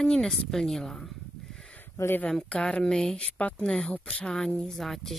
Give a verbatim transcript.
ani nesplnila. Vlivem karmy, špatného přání, zátěže